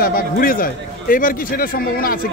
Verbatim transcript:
বা ঘুরে যায়, এবার কি সেটা সম্ভাবনা আছে?